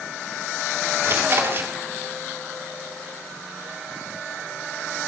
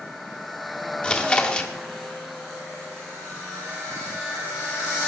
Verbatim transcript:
(no speech)